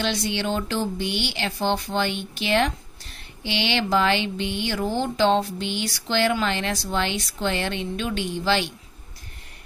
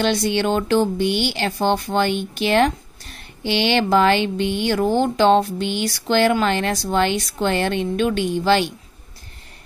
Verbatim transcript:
zero to b f of y ക്ക് a by b root of b square minus y square into dy.